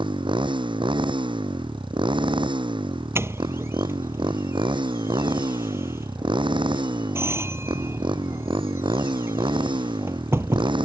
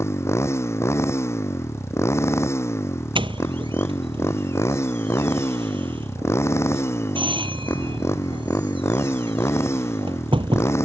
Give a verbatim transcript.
(no speech)